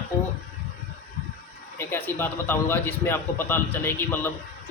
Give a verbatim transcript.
आपको एक ऐसी बात बताऊंगा जिसमें आपको पता चले कि मतलब